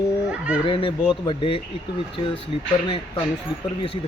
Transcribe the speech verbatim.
ਉਹ ਬੋਰੇ ਨੇ ਬਹੁਤ ਵੱਡੇ, ਇੱਕ ਵਿੱਚ ਸਲੀਪਰ ਨੇ, ਤੁਹਾਨੂੰ ਸਲੀਪਰ ਵੀ ਅਸੀਂ